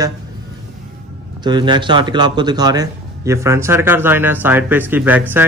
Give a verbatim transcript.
तो next article आपको दिखा रहे हैं, ये फ्रंट साइड का डिजाइन है, साइड पे इसकी बैक साइड